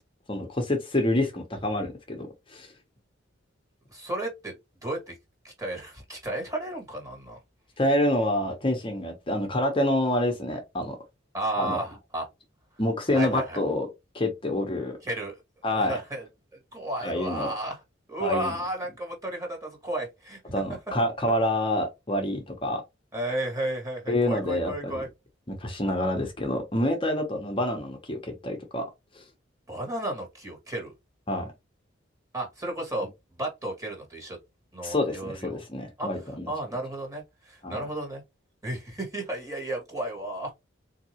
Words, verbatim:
その骨折するリスクも高まるんですけど、それってどうやって鍛える鍛えられるのかな。鍛えるのは天心がやって、あの空手のあれですね、あのああ木製のバットを蹴って折る、蹴る、はい怖いわー、うわー、なんかもう鳥肌立つ、怖い。あのか瓦割りとかはいはいはいはい、そういうのでやったり昔ながらですけど、ムエタイだとバナナの木を蹴ったりとか。バナナの木を蹴る、はい、あ、それこそバットを蹴るのと一緒の。そうですね、そうですね。ああ、なるほどね、なるほどね。いやいやいや、怖いわ。